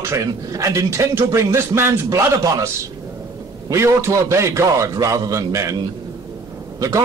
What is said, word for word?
doctrine and intend to bring this man's blood upon us. We ought to obey God rather than men. The God